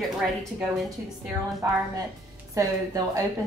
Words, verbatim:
get ready to go into the sterile environment. So they'll open